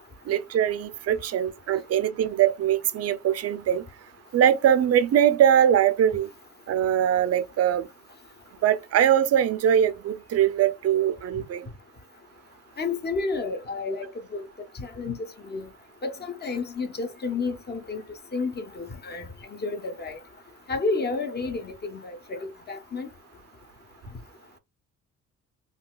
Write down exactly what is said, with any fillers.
literary frictions, and anything that makes me a question thing, like a midnight uh, library, uh, like. Uh, but I also enjoy a good thriller to unwind. I'm similar. I like a book that challenges me, but sometimes you just need something to sink into and enjoy the ride. Have you ever read anything by Frederick Backman?